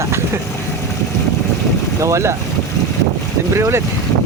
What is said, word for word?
Nawala. Libre ulit.